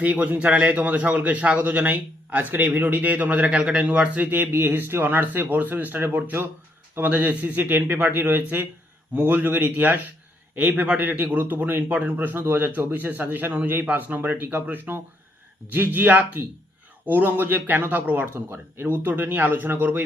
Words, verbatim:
Coaching চ্যানেলে তোমাদের সকলকে স্বাগত জানাই। আজকের এই ভিডিওটিতে তোমরা যারা ক্যালকাটা ইউনিভার্সিটিতে বিএ হিস্ট্রি অনার্সে ফোর্থ সেমিস্টারে পড়ছো, তোমাদের যে সিসি টেন পেপারটি রয়েছে মুঘল যুগের ইতিহাস, এই পেপারটির একটি গুরুত্বপূর্ণ ইম্পর্টেন্ট প্রশ্ন দু হাজার চব্বিশের সাজেশন অনুযায়ী পাঁচ নম্বরের টিকা প্রশ্ন, জিজিয়া কি? ঔরঙ্গজেব কেন তা প্রবর্তন করেন? এর উত্তরটা নিয়ে আলোচনা করবো।